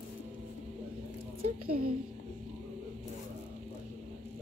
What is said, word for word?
It's okay.